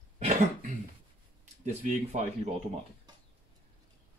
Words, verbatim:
Deswegen fahre ich lieber Automatik.